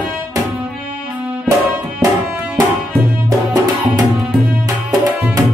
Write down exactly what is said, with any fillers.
(no speech)